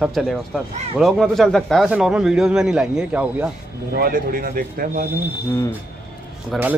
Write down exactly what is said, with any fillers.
सब चलेगा उस्ताद। ब्लॉग में तो चल सकता है, वैसे नॉर्मल वीडियोस में नहीं लाएंगे, क्या हो गया, घर वाले थोड़ी ना देखते हैं बाद में। हम्म घर वाले